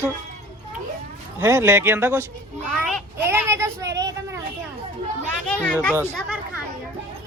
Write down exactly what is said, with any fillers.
ਹੈ ਲੈ ਕੇ ਆਂਦਾ ਕੁਛ ਇਹਦੇ ਵਿੱਚ ਸਵੇਰੇ ਇਹ ਤਾਂ ਮੇਰਾ ਧਿਆਨ ਲੈ ਕੇ ਆਂਦਾ ਸਿੱਧਾ ਪਰ ਖਾ ਲਿਆ